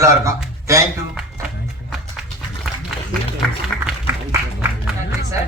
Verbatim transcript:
இருக்கும். தேங்க்யூ.